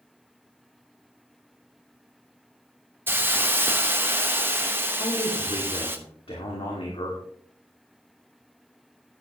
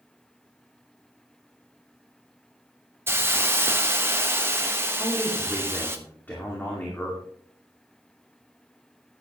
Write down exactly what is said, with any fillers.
How is Jacob down on the earth?